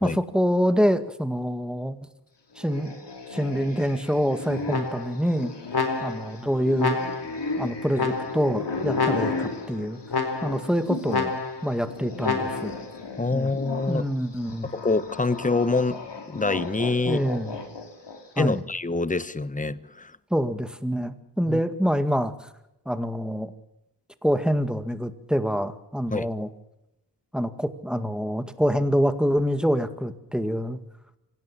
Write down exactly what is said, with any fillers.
まあ、そはい。こで、その、森、森林減少を抑え込むために、あの、どういう、あの、プロジェクトをやったらいいかっていう、あの、そういうことを、まあ、やっていたんです。ね。うああ、ん。なんかこう、環境問題えに、え、へのはい。対応ですよね。そうですね。うん。で、まあ、今、あの、気候変動をめぐっては、あはい。の、あの、こ、あの、気候変動枠組条約っていう、